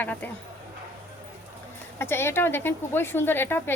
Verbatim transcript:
টাকাতে। আচ্ছা এটাও দেখেন খুবই সুন্দর, এটাও